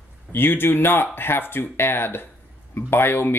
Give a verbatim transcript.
You do not have to add biometrics.